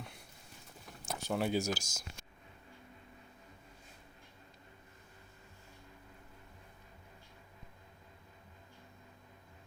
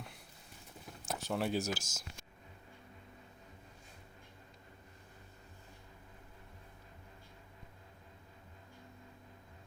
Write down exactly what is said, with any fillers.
Sonra gezeriz.